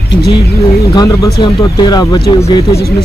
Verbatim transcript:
जी गांधरबल से हम तो तेरह बच्चे गए थे, जिसमें